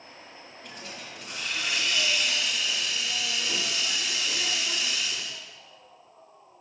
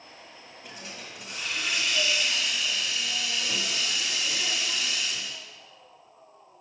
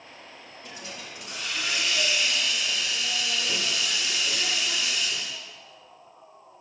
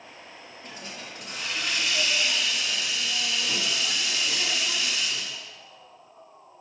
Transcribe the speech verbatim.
(no speech)